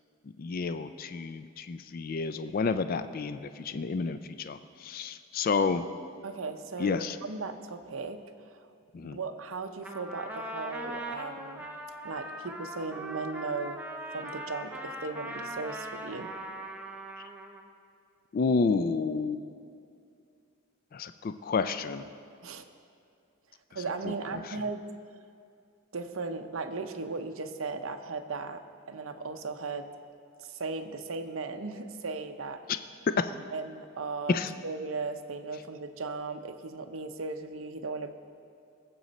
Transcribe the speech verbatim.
year or two, two, three years, or whenever that be in the future, in the imminent future. So, okay, so yes. On that topic, mm-hmm. what, how do you feel about the whole, um, like people saying men know from the jump if they want to be serious with you? Ooh, that's a good question. Because I mean, I've heard different, like literally what you just said, I've heard that. And then I've also heard same, the same men say that men are serious, they know from the jump, if he's not being serious with you, he don't want to